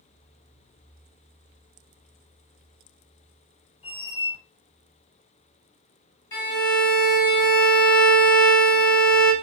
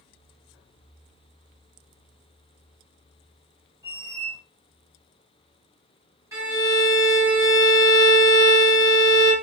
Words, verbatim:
(no speech)